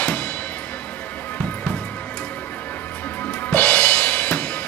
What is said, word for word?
(no speech)